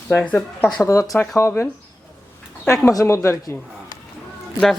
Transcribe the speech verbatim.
দেখা যাচ্ছে পাঁচ সাত হাজার টাকা খাওয়াবেন এক মাসের মধ্যে আর কি।